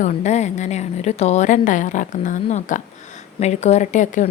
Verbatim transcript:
കൊണ്ട് എങ്ങനെയാണ് ഒരു തോരൻ തയ്യാറാക്കുന്നതെന്ന് നോക്കാം. മെഴുക്ക് വരട്ടിയൊക്കെ